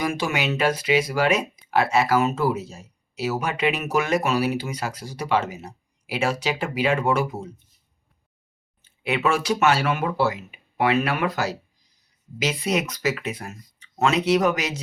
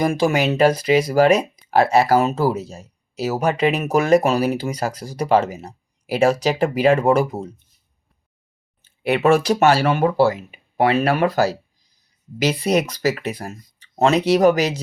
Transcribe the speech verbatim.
পর্যন্ত mental stress বাড়ে আর অ্যাকাউন্টও উড়ে যায়। এই ওভার ট্রেডিং করলে কোনোদিনই তুমি সাকসেস হতে পারবে না। এটা হচ্ছে একটা বিরাট বড় ভুল। এরপর হচ্ছে পাঁচ নম্বর পয়েন্ট, পয়েন্ট নাম্বার ফাইভ, বেশি এক্সপেকটেশন। অনেকেই ভাবে